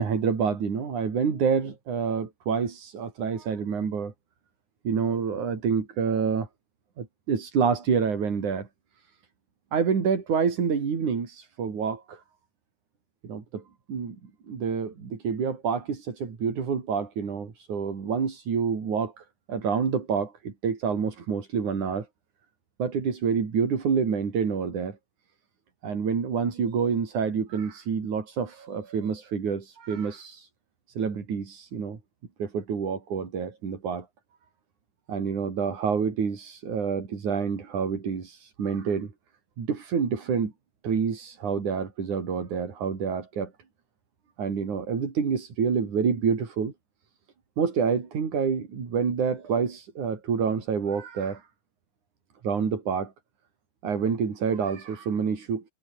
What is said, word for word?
Hyderabad. You know, I went there uh, twice or thrice. I remember. You know, I think uh, it's last year I went there. I went there twice in the evenings for walk. You know, the the the K B R park is such a beautiful park. You know, so once you walk around the park, it takes almost mostly one hour, but it is very beautifully maintained over there. And when once you go inside, you can see lots of uh, famous figures, famous celebrities. You know, prefer to walk over there in the park. And you know the how it is uh, designed, how it is maintained, different different trees, how they are preserved over there, how they are kept. And you know everything is really very beautiful. Mostly I think I went there twice, uh, two rounds I walked there around the park. I went inside also, so many shoe